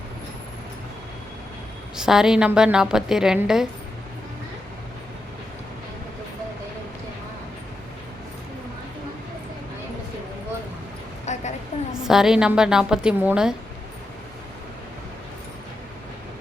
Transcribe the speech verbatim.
Sorry number நாற்பத்தி ரெண்டு. Sorry number நாற்பத்தி மூணு.